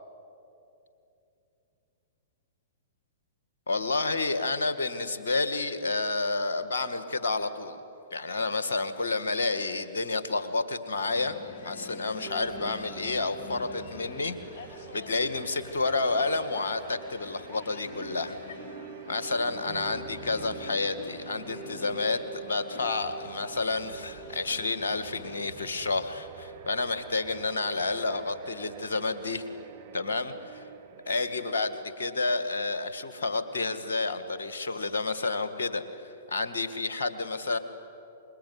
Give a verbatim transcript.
والله انا بالنسبه لي آه، بعمل كده على طول. يعني انا مثلا كل ما الاقي الدنيا اتلخبطت معايا، حاسس ان انا مش عارف بعمل ايه او فرطت مني، بتلاقيني مسكت ورقه وقلم وقعدت اكتب اللخبطه دي كلها. مثلا انا عندي كذا في حياتي، عندي التزامات بدفع مثلا عشرين الف جنيه في الشهر، فانا محتاج ان انا على الاقل اغطي الالتزامات دي. تمام. اجي بعد كده آه، اشوف هغطيها ازاي عن طريق الشغل ده مثلا او كده. عندي في حد مثلا